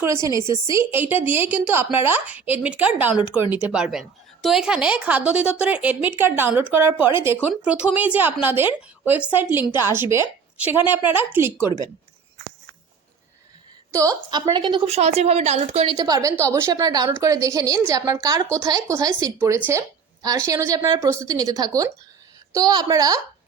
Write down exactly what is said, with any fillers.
করেছেন এসএসসি, এইটা দিয়েই কিন্তু আপনারা এডমিট কার্ড ডাউনলোড করে নিতে পারবেন। তো এখানে খাদ্য অধিদপ্তরের এডমিট কার্ড ডাউনলোড করার পরে দেখুন প্রথমেই যে আপনাদের ওয়েবসাইট লিঙ্কটা আসবে সেখানে আপনারা ক্লিক করবেন। তো আপনারা কিন্তু খুব সহজেভাবে ডাউনলোড করে নিতে পারবেন। তো অবশ্যই আপনারা ডাউনলোড করে দেখে নিন যে আপনার কার কোথায় কোথায় সিট পড়েছে, আর সেই অনুযায়ী আপনারা প্রস্তুতি নিতে থাকুন। তো আপনারা